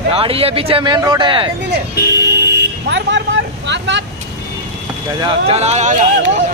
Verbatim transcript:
गाड़ी है पीछे, मेन रोड है। मार मार मार मार मार। गजब, चल आ जा।